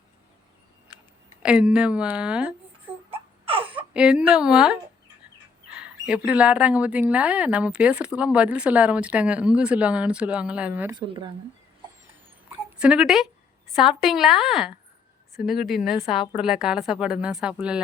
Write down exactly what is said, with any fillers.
என்னம்மா என்னம்மா எப்படி விளாடுறாங்க பார்த்தீங்களா? நம்ம பேசுகிறதுக்கெலாம் பதில் சொல்ல ஆரம்பிச்சிட்டாங்க. இங்கே சொல்லுவாங்கன்னு சொல்லுவாங்களா, அது மாதிரி சொல்கிறாங்க. சின்னக்குட்டி சாப்பிட்டீங்களா? சின்னக்குட்டி இன்னும் சாப்பிடல, காலை சாப்பாடு இன்னும் சாப்பிடல.